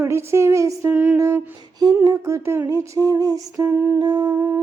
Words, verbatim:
తుడిచి వేస్తుందో, ఎందుకు తుడిచి వేస్తుందో.